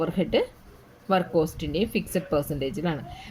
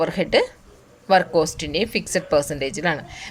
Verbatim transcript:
Over head work കോസ്റ്റിൻ്റെയും fixed പെർസെൻറ്റേജിലാണ്.